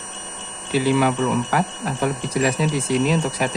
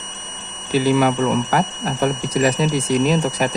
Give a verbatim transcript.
di lima puluh empat atau lebih jelasnya di sini untuk setting